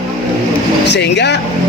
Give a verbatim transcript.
Sehingga